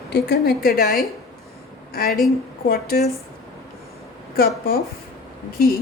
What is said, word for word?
Take on a kadai, adding quarter cup of ghee.